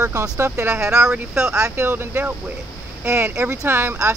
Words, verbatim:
work on stuff that I had already felt I healed and dealt with. And every time I